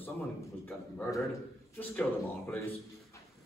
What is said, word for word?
Someone was getting murdered. Just kill them all, please.